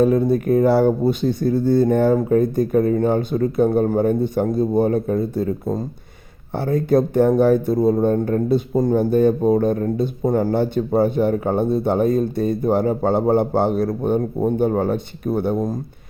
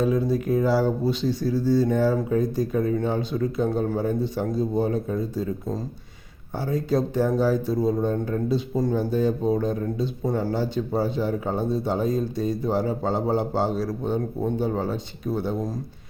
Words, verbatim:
அதிலிருந்து கீழாக பூசி சிறிது நேரம் கழித்து கழுவினால் சுருக்கங்கள் மறைந்து சங்கு போல கழுத்து இருக்கும். அரை கப் தேங்காய் துருவலுடன் ரெண்டு ஸ்பூன் வெந்தய பவுடர், ரெண்டு ஸ்பூன் அன்னாச்சி பழச்சாறு கலந்து தலையில் தேய்த்து வர பளபளப்பாக இருப்பதுடன் கூந்தல் வளர்ச்சிக்கு உதவும்.